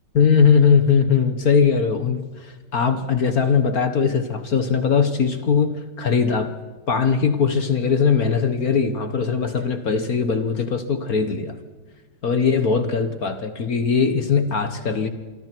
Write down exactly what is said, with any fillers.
हम्म हम्म हम्म हम्म हम्म, सही कह रहे हो उन। आप जैसा आपने बताया तो इस हिसाब से उसने पता उस चीज को खरीदा, पाने की कोशिश नहीं करी, उसने मेहनत नहीं करी वहां पर, उसने बस अपने पैसे के बलबूते पर उसको खरीद लिया। और ये बहुत गलत बात है, क्योंकि ये इसने आज कर ली।